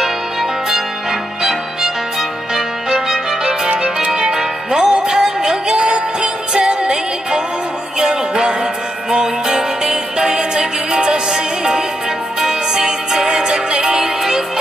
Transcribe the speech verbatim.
我盼有一天將你抱入懷，我要你對着宇宙說。